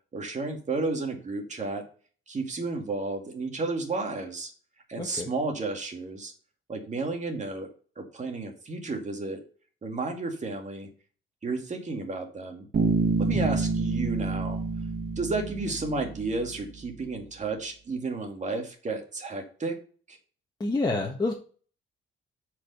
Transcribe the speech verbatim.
or sharing photos in a group chat keeps you involved in each other's lives. And okay. small gestures, like mailing a note or planning a future visit, remind your family you're thinking about them. Let me ask you now, does that give you some ideas for keeping in touch even when life gets hectic? Yeah, those